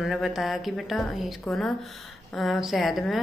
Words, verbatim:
उन्होंने बताया कि बेटा इसको ना शहद में